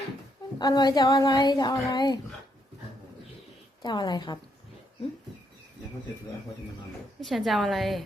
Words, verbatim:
อะไรจะเอาอะไรจะเอาอะไรจะเอาอะไรครับฉันจะเอาอะไร